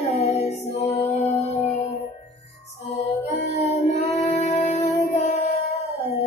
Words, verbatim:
snow.